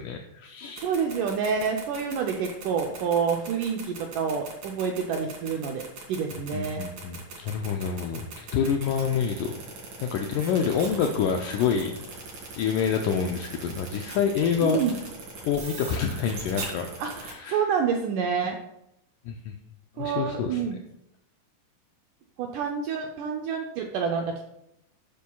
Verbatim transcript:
そうですよね。そういうので結構こう雰囲気とかを覚えてたりするので好きですね。うんうんうん、なるほどなるほど。リトル・マーメイド、なんかリトル・マーメイド音楽はすごい有名だと思うんですけど、実際映画を見たことないんで、なんか、うん、あ、そうなんですね。面白そうですね。こう単純単純って言ったらなんだ